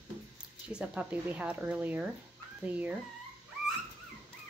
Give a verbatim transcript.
She's a puppy we had earlier the year.